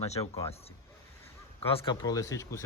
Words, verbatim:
наче в казці. Казка про лисичку